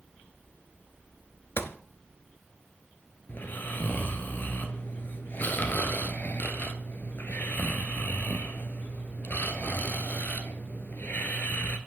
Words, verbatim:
(no speech)